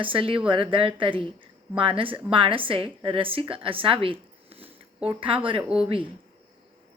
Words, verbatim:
असली वर्दळ तरी मानस माणसे रसिक असावीत. ओठावर ओवी